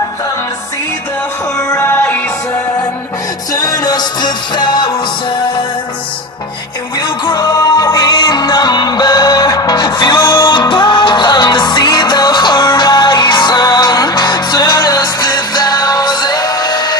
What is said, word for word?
See the horizon, turn us to thousands, and we'll grow in number, fueled by love. To see the horizon, turn us to thousands.